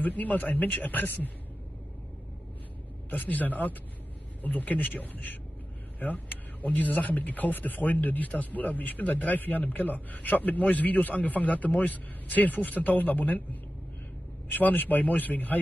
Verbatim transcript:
wird niemals ein Mensch erpressen. Das ist nicht seine Art. Und so kenne ich die auch nicht. Ja? Und diese Sache mit gekaufte Freunde, dies, das, Bruder, ich bin seit drei, vier Jahren im Keller. Ich habe mit Mois Videos angefangen, da hatte Mois zehn, fünfzehntausend Abonnenten. Ich war nicht bei Mois wegen Hype.